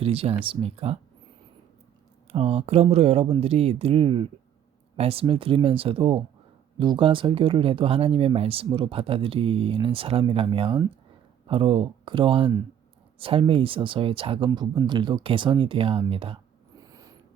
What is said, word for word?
드리지 않습니까? 어, 그러므로 여러분들이 늘 말씀을 들으면서도 누가 설교를 해도 하나님의 말씀으로 받아들이는 사람이라면 바로 그러한 삶에 있어서의 작은 부분들도 개선이 되어야 합니다.